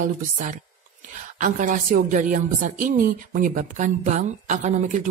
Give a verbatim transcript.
terlalu besar. Angka rasio dari yang besar ini menyebabkan bank akan memikir